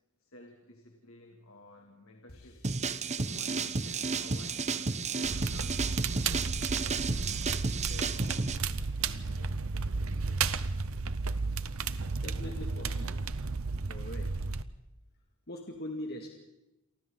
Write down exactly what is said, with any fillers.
self discipline or mentorship. What do you think? How one can Definitely possible. For rest. Most people need rest.